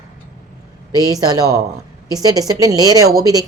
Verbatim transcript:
Praise the Lord. किससे discipline ले रहे हो वो भी देख